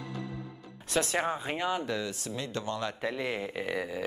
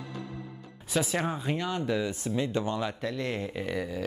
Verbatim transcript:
Ça sert à rien de se mettre devant la télé et